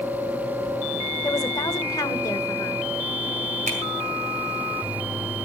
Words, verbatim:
There was a thousand pound there for her.